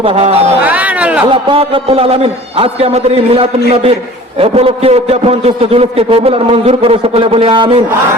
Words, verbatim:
আল্লাহ পাক রব্বুল আলামিন আজকে আমাদের এই মিলাদুন নবীর উপলক্ষে উদযাপন যুক্ত জুলুসকে কবুল আর মঞ্জুর করে সকলে বলি আমিন।